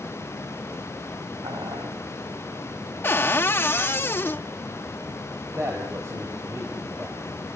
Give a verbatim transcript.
That is what seems to be.